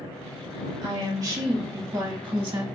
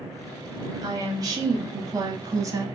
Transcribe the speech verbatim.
I am Shin, bevor er Kurs hat.